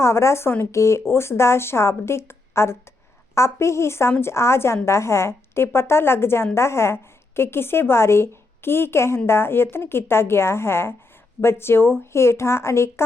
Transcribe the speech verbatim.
ਮੁਹਾਵਰਾ ਸੁਣ ਕੇ ਉਸ ਦਾ ਸ਼ਾਬਦਿਕ ਅਰਥ ਆਪੇ ਹੀ ਸਮਝ ਆ ਜਾਂਦਾ ਹੈ ਤੇ ਪਤਾ ਲੱਗ ਜਾਂਦਾ ਹੈ ਕਿ ਕਿਸੇ ਬਾਰੇ ਕੀ ਕਹਿਣ ਦਾ ਯਤਨ ਕੀਤਾ ਗਿਆ ਹੈ। ਬੱਚਿਓ, ਹੇਠਾਂ ਅਨੇਕਾਂ